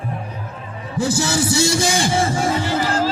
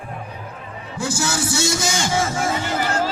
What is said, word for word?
Yaşar Sayılı.